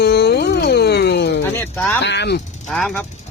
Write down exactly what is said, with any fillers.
อันนี้ตามตามตามครับ